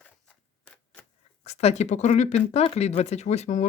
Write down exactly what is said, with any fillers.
Кстати, по королю Пентаклі в двадцять восьмому